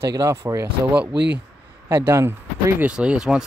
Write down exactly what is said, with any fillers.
take it off for you. So what we had done previously is once